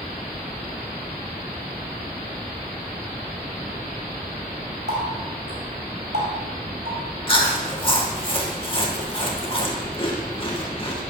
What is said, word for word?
(no speech)